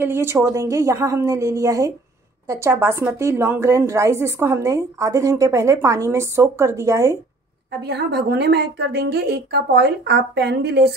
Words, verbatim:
के लिए छोड़ देंगे। यहाँ हमने ले लिया है कच्चा बासमती लॉन्ग ग्रेन राइस, इसको हमने आधे घंटे पहले पानी में सोक कर दिया है। अब यहाँ भगोने में ऐड कर देंगे एक कप ऑयल। आप पैन भी ले